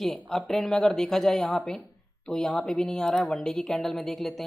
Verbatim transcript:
कि अब ट्रेंड में अगर देखा जाए यहाँ पे तो यहाँ पे भी नहीं आ रहा है। वन डे की कैंडल में देख लेते हैं।